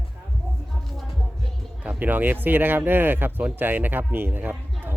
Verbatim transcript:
ครับพี่น้อง เอฟ ซี นะครับเด้อครับสนใจนะครับนี่นะครับ